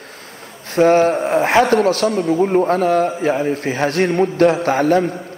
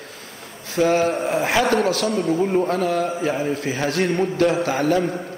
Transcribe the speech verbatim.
فحاتم الأصم بيقول له أنا يعني في هذه المدة تعلمت